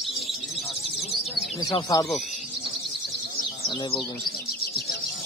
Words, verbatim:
ये सब साड़ दो नहीं वो